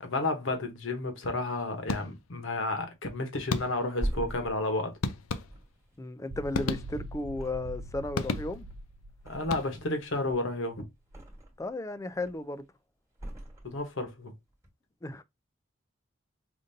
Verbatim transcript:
بالعب بدل جيم بصراحة، يعني ما كملتش ان انا اروح اسبوع كامل على بعض. مم، انت من اللي بيشتركوا آه، سنة ويروح يوم؟ انا بشترك شهر ورا يوم. طيب يعني حلو برضه. بنوفر فيهم.